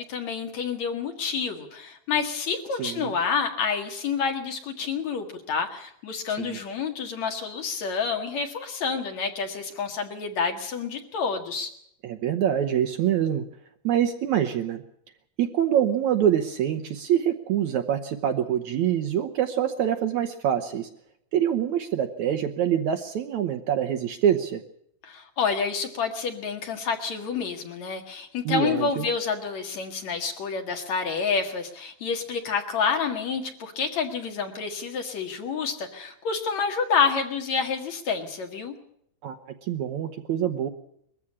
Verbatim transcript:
E também entender o motivo. Mas se Sim, continuar, aí sim vale discutir em grupo, tá? Buscando sim. juntos uma solução e reforçando, né, que as responsabilidades são de todos. É verdade, é isso mesmo. Mas imagina, e quando algum adolescente se recusa a participar do rodízio ou quer só as tarefas mais fáceis, teria alguma estratégia para lidar sem aumentar a resistência? Olha, isso pode ser bem cansativo mesmo, né? E Então, é, envolver viu? os adolescentes na escolha das tarefas e explicar claramente por que que a divisão precisa ser justa costuma ajudar a reduzir a resistência, viu? Ah, que bom, que coisa boa.